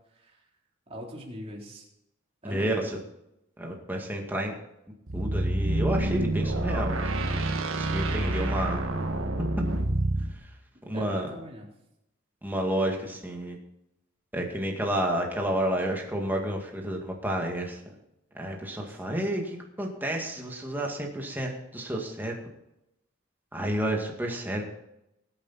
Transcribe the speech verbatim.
altos níveis. É, ela, É, se- ela começa a entrar em tudo ali. Eu achei ele bem surreal. Você entendeu uma, é, eu uma, também não. uma lógica assim. É que nem aquela, aquela hora lá, eu acho que é o Morgan Freeman tá dando uma palestra. Aí a pessoa fala, ei, o que que acontece se você usar cem por cento do seu cérebro? Aí olha, super sério.